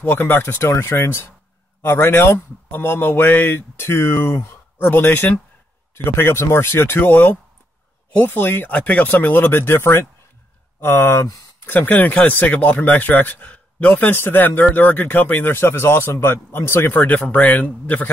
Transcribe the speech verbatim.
Welcome back to Stoner Strains. Uh, right now, I'm on my way to Herbal Nation to go pick up some more C O two oil. Hopefully, I pick up something a little bit different because um, I'm kind of kind of sick of Optimum Extracts. No offense to them; they're they're a good company and their stuff is awesome, but I'm just looking for a different brand, different kind